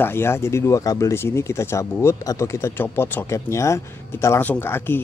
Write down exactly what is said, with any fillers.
ya. Jadi dua kabel di sini kita cabut atau kita copot soketnya, kita langsung ke aki.